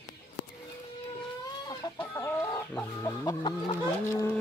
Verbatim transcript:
(no speech)